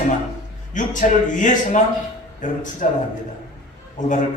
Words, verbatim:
육체를 위해서만 여러분 투자를 합니다. 올바를